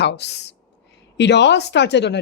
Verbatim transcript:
house. It all started on a